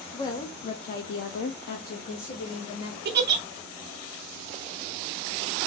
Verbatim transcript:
Well, replied the other, after considering the matter.